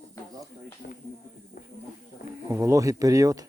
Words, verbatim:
У вологий період